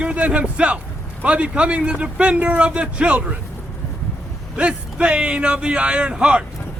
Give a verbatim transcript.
than himself by becoming the defender of the children. This Thane of the Iron Heart